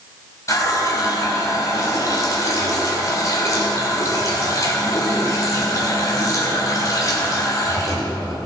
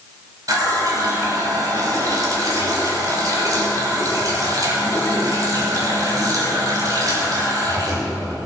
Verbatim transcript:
(no speech)